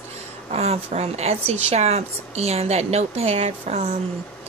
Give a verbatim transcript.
um, from Etsy shops, and that notepad from